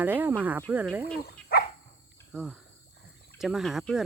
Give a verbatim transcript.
มาแล้วมาหาเพื่อนแล้วจะมาหาเพื่อน